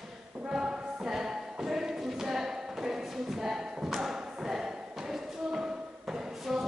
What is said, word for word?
rock, step, crystal step, crystal step, rock, step, crystal, crystal.